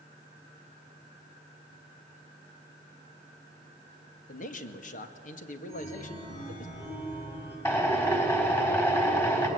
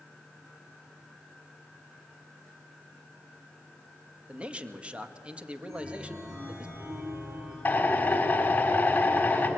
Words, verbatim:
The nation was shocked into the realization that this